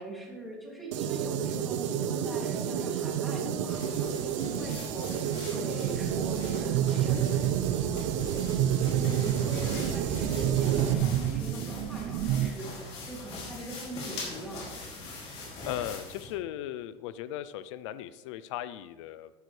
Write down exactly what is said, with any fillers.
还是就是因为有的时候说在像是海外的话，你不会说会说是别人的语所以说它确实是一个是一个文化上还是就可能它这个东西是不一样的。呃，就是我觉得首先男女思维差异的